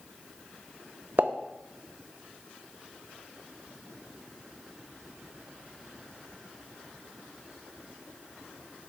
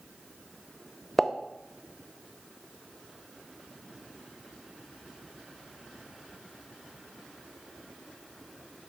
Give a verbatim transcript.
(no speech)